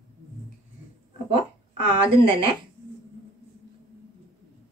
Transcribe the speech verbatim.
അപ്പോൾ ആദ്യം തന്നെ